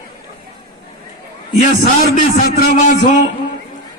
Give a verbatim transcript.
या सार्ड ने छात्रावास हो